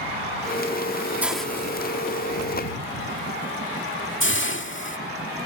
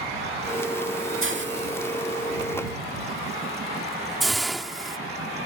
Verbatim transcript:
(no speech)